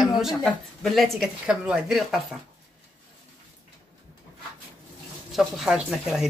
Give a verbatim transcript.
كملوش بلاتي كتكملوها ديري القرفه. شوفوا خرجتنا كي راهي